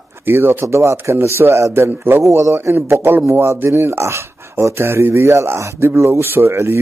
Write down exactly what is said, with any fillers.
iyadoo toddobaadkan soo aadan lagu wado in boqol muwaadiniin ah oo tahriibiyaal ah dib loogu soo celiyo